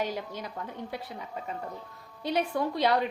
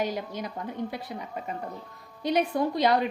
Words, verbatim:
ಇಲ್ಲ ಏನಪ್ಪ ಅಂದರೆ ಇನ್ಫೆಕ್ಷನ್ ಆಗ್ತಕ್ಕಂಥದ್ದು. ಇಲ್ಲ ಸೋಂಕು ಯಾವ ರೀತಿ